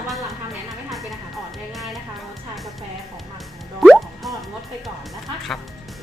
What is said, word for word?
วันหลังทำแนะนำให้ทานเป็นอาหารอ่อนง่ายๆนะคะรสชากาแฟของหมักของดองของทอดงดไปก่อนนะคะครับ